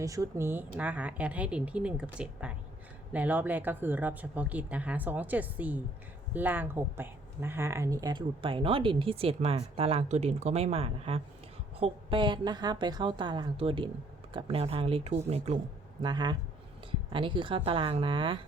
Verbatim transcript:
ในชุดนี้นะคะแอดให้เด่นที่หนึ่งกับเจ็ดไปในรอบแรกก็คือรอบเฉพาะกิจนะคะสอง เจ็ด สี่ล่างหก แปดนะคะอันนี้แอดหลุดไปเนาะเด่นที่เจ็ดมาตารางตัวเด่นก็ไม่มานะคะหก แปดนะคะไปเข้าตารางตัวเด่นกับแนวทางเลขทูปในกลุ่มนะคะอันนี้คือเข้าตารางนะ